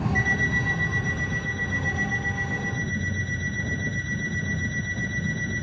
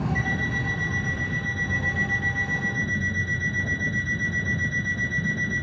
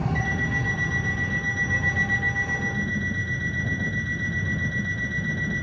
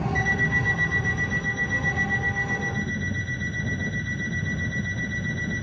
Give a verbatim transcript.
(no speech)